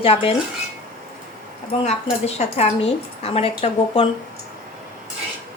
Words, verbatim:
যাবেন এবং আপনাদের সাথে আমি আমার একটা গোপন